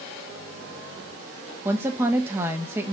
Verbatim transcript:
Once upon a time Saint